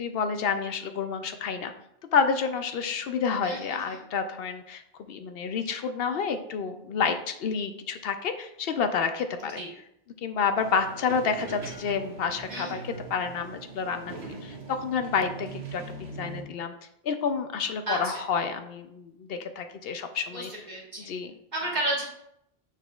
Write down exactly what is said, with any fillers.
যদি বলে যে আমি আসলে গরুর মাংস খাই না। তো তাদের জন্য আসলে সুবিধা হয় যে আরেকটা ধরেন খুবই মানে রিচ ফুড না হয়ে একটু লাইটলি কিছু থাকে সেগুলো তারা খেতে পারে। জি। কিংবা আবার বাচ্চারাও দেখা যাচ্ছে যে বাসার খাবার খেতে পারে না আমরা যেগুলো রান্না করি। তখন ধরেন বাইরে থেকে একটু একটা পিজ্জা এনে দিলাম। এরকম আসলে করা আচ্ছা, হয়। আমি উম দেখে থাকি যে সবসময় বুঝতে পেরেছি। জি। আবার কারো